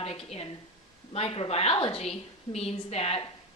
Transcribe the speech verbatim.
In microbiology means that